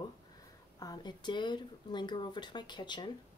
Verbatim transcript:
Um, it did linger over to my kitchen,